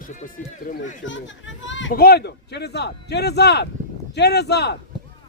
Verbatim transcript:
Що посів тримаючими. Спокійно! Через зад! Через зад! Через зад!